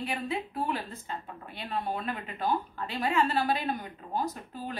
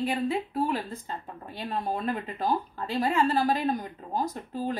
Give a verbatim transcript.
இங்கேருந்து டூலேருந்து ஸ்டார்ட் பண்ணுறோம். ஏன்னா நம்ம ஒன்று விட்டுட்டோம், அதே மாதிரி அந்த நம்பரே நம்ம விட்டுருவோம். ஸோ டூவில்